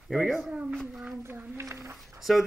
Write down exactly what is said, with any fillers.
Here we go. So